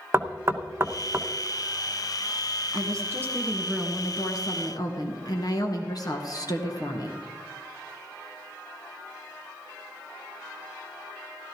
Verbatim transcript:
I was just leaving the room when the door suddenly opened, and Naomi herself stood before me.